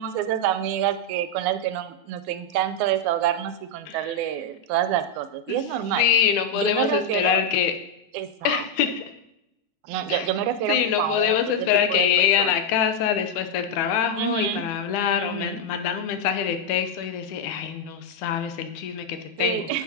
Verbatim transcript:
Somos esas amigas que con las que no nos encanta desahogarnos y contarle todas las cosas, y es normal. Sí, no Yo me podemos refiero esperar que exacto. No, yo yo me refiero Sí, como no a podemos ese esperar tipo de que llegue a la personas. casa después del trabajo y Ujú, para hablar o men ujú. mandar un mensaje de texto y decir: "Ay, no sabes el chisme que te Sí. tengo".